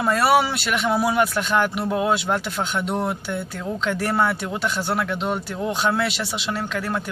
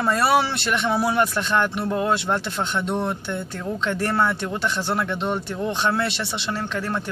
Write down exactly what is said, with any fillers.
היום שיהיה לכם המון והצלחה, תנו בראש ואל תפחדו, תראו קדימה, תראו את החזון הגדול, תראו חמש, עשר שנים קדימה,